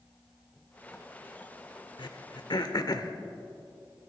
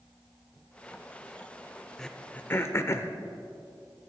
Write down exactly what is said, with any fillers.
(no speech)